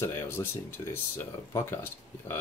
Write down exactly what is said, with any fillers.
Today I was listening to this uh, podcast. Uh,